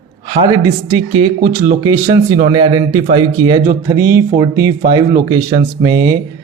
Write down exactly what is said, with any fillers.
हर district के कुछ locations इन्होंने आइडेंटिफाई किए हैं जो तीन सौ पैंतालीस लोकेशंस में